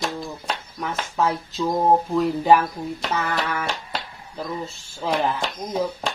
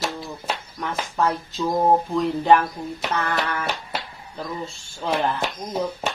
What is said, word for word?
Aduh, Mas Paijo, Bu Endang, Bu Ita, terus wala aku yo